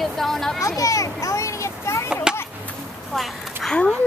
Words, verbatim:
Going up to okay, are we going to get started or what? Clap.